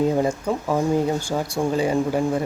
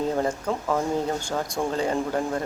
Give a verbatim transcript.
வணக்கம். ஆன்மீகம் ஷார்ட்ஸ் உங்களை அன்புடன் வர